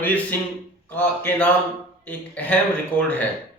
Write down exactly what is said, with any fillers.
रणवीर सिंह का के नाम एक अहम रिकॉर्ड है।